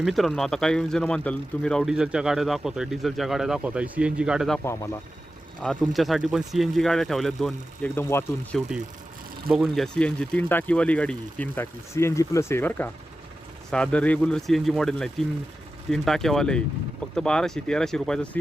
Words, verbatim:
मित्रांनो आता काही जण म्हणतात तुम्ही राव डिझेलच्या गाड्या दाखवताय डिझेलच्या गाड्या दाखवताय सीएनजी गाड्या दाखवा आम्हाला। तुमच्यासाठी पण सीएनजी गाड्या ठेवल्यात दोन एकदम वाचून शेवटी बघून घ्या। सीएनजी तीन टाकीवाली गाडी तीन टाकी सीएनजी प्लस आहे बरं का, साधं रेग्युलर सीएनजी मॉडेल नाही, तीन तीन टाक्यावाले आहे। फक्त बाराशे तेराशे रुपयाचं सी